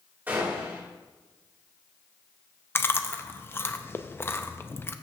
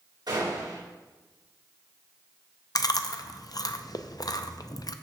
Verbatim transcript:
(no speech)